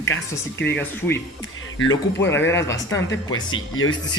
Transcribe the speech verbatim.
caso así que digas, uy, lo ocupo de veras bastante, pues sí. Y hoy sí